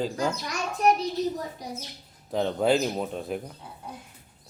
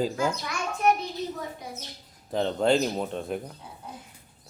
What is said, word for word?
તારા ભાઈની મોટર છે કા